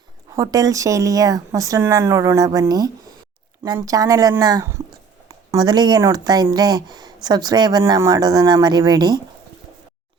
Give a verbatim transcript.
Hotel ಶೈಲಿಯ ಮೊಸರನ್ನ ನೋಡೋಣ ಬನ್ನಿ. ನನ್ನ ಚಾನೆಲನ್ನು ಮೊದಲಿಗೆ ನೋಡ್ತಾ ಇದ್ದರೆ ಸಬ್ಸ್ಕ್ರೈಬನ್ನು ಮಾಡೋದನ್ನು ಮರಿಬೇಡಿ.